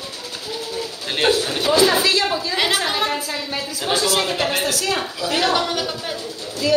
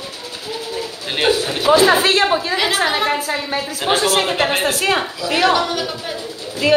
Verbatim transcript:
Κώστα, φύγε από εκεί, δεν θα ξανακάνεις άλλη μέτρηση. Πόσο έχετε, Αναστασία? Δύο.